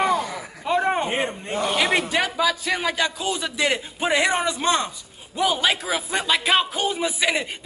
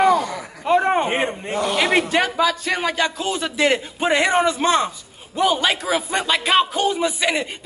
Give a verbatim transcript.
on. Hold on. Hit him, nigga. It be death by chin like Yakuza did it. Put a hit on his moms. We'll Laker and Flint like Kyle Kuzma sent it.